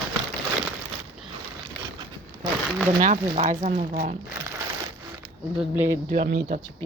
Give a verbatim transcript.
De ne a plu vajza më vonë, do të blej dy amita që